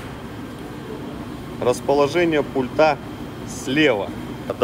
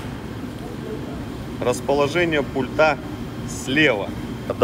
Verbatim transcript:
Расположение пульта слева.